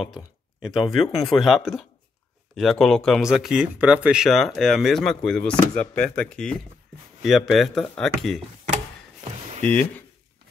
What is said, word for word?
Pronto. Então, viu como foi rápido? Já colocamos aqui. Para fechar é a mesma coisa. Vocês apertam aqui e aperta aqui. E